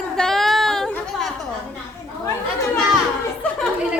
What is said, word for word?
Ganda! Ito na!